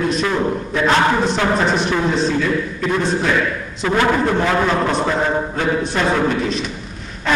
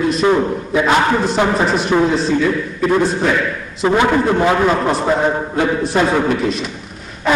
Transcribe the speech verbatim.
showed that after the some success story is seeded, it will spread. So what is the model of self-replication?